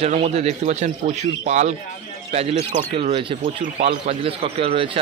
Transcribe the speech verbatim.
এটার মধ্যে দেখতে পাচ্ছেন প্রচুর পাল্ক প্যাজেলেস ককটেল রয়েছে, প্রচুর পাল্ক প্যাজেলেস ককটেল রয়েছে।